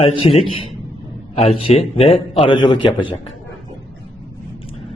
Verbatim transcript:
elçilik, elçi ve aracılık yapacak.